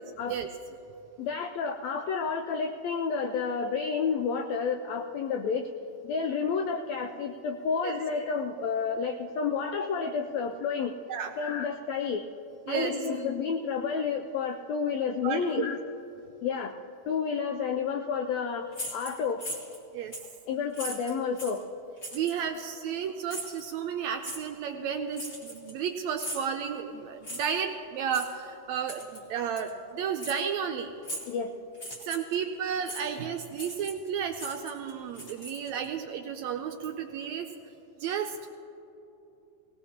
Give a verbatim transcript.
Up Yes. that uh, after all collecting uh, the rain water up in the bridge, they'll remove that caps. It pours Yes. like a uh, like some waterfall. It is uh, flowing Yeah. from the sky, and it Yes. has been trouble for two wheelers many. What? Yeah, two wheelers and even for the auto, Yes. even for them also. We have seen so so many accidents, like when this bricks was falling, direct uh, uh, uh, they was dying only. Yes, Some people, I guess recently I saw some reel, I guess it was almost two to three days, just